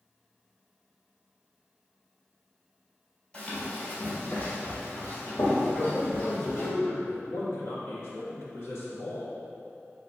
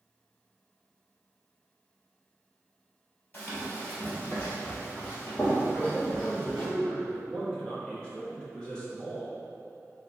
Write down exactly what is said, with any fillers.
Well, when it comes to food, one cannot be expected to resist them all.